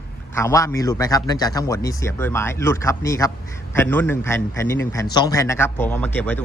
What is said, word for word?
ถามว่ามีหลุดไหมครับเนื่องจากทั้งหมดนี้เสียบด้วยไม้หลุดครับนี่ครับแผ่นนู้นหนึ่งแผ่นแผ่นนี้หนึ่งแผ่นสองแผ่นนะครับผมเอามาเก็บไว้ตรง